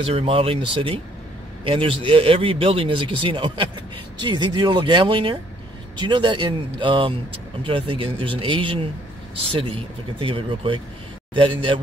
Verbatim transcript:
They're remodeling the city, and there's every building is a casino. Gee, you think they do a little gambling there? Do you know that in um, I'm trying to think. In, there's an Asian city, if I can think of it real quick, that in that